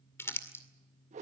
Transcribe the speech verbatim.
(no speech)